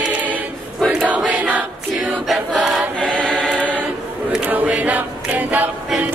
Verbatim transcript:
We're going up to Bethlehem. We're going up and up and